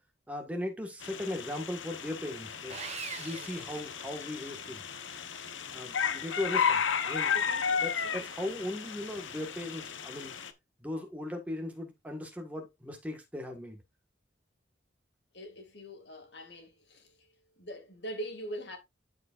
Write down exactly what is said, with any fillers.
Uh, they need to set an example for their parents. Like we see how how we raise kids. Uh, you need to understand. I mean, that's that's how only you know their parents. I mean, those older parents would understood what mistakes they have made. if, if you uh, I mean, the the day you will have